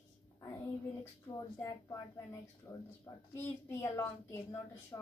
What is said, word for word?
I will explore that part when I explore this part. Please be a long cave, not a short.